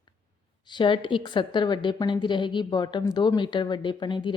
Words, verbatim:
shirt ਇੱਕ ਸੱਤਰ ਵੱਡੇ ਪਣੇ ਦੀ ਰਹੇਗੀ, ਬਾਟਮ ਦੋ ਮੀਟਰ ਵੱਡੇ ਪਣੇ ਦੀ